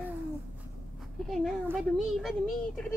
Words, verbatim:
Okay, now, vai dormir, vai dormir.